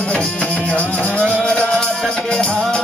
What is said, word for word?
रात के